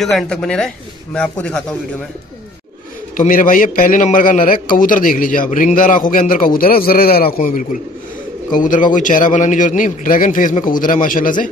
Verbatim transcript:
And तक बने रहे, मैं आपको दिखाता हूँ वीडियो में। तो मेरे भाई ये पहले नंबर का नर है। कबूतर देख लीजिए आप, रिंगदार आंखों के अंदर कबूतर है, जर्रेदार आंखों में बिल्कुल। कबूतर का कोई चेहरा बनाने की जरूरत नहीं, ड्रैगन फेस में कबूतर है माशाल्लाह से।